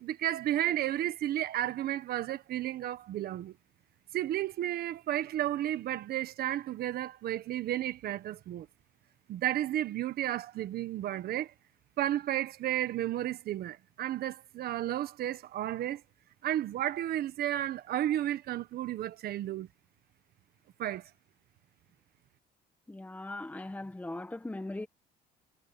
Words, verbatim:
because behind every silly argument was a feeling of belonging. Siblings may fight loudly, but they stand together quietly when it matters most. That is the beauty of sibling bond, right? Fun fights where memories remain, and the uh, love stays always. And what you will say, and how you will conclude your childhood fights. Yeah, I have lot of memories